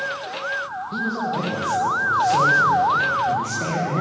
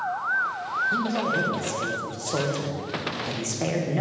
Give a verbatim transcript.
He was already a school soldier, inspired